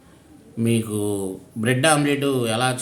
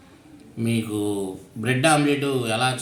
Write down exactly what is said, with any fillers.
మీకు bread omelette ఎలా